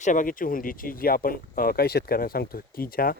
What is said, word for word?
पक्षाबागेची हुंडीची जी आपण काही शेतकऱ्यांना सांगतो की ज्या